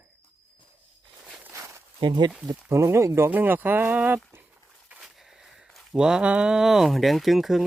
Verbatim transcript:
เห็นเห็ดผงนกยุงอีกดอกนึงแล้วครับว้าวแดงจึงครึ่ง